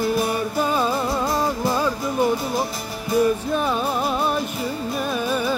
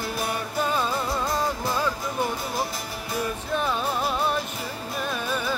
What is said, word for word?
Dağlar dağlar dılo dılo göz yaşım ne